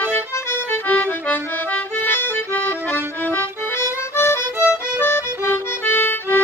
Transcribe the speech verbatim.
(no speech)